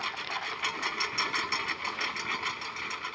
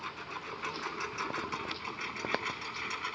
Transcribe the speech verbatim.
(no speech)